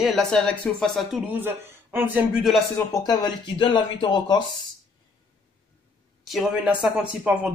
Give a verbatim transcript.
Et là, c'est Ajaccio face à Toulouse. onzième but de la saison pour Cavalli qui donne la victoire aux Corses, qui reviennent à cinquante-six points.